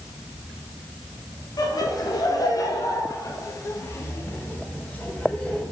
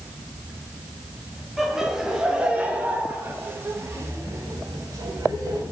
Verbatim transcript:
(no speech)